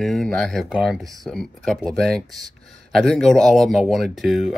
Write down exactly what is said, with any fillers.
I have gone to some, a couple of banks. I didn't go to all of them I wanted to.